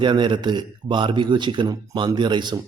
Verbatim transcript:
ഇതേ നേരത്ത് ബാർബിക്യൂ ചിക്കനും മന്തി റൈസും